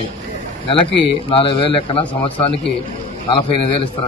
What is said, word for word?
నెలకి నాలుగు వేల లెక్కన సంవత్సరానికి నలభై ఎనిమిది వేలు ఇస్తారు.